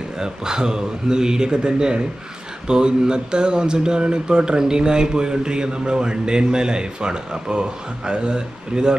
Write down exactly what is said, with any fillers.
അപ്പോൾ ഒന്ന് വീഡിയോ ഒക്കെ തന്നെയാണ്. അപ്പോൾ ഇന്നത്തെ കോൺസെപ്റ്റ് പറയുകയാണെങ്കിൽ ഇപ്പോൾ ട്രെൻഡിങ് ആയി പോയിക്കൊണ്ടിരിക്കുന്നത് നമ്മുടെ വൺ ഡേ ഇൻ മൈ ലൈഫാണ്. അപ്പോൾ അത് ഒരുവിധ